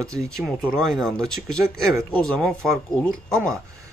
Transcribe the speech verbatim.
iki motor aynı anda çıkacak. Evet, o zaman fark olur ama